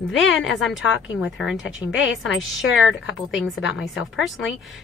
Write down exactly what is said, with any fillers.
Then, as I'm talking with her and touching base, and I shared a couple things about myself personally,